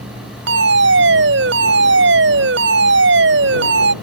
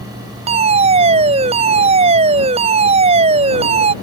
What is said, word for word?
(no speech)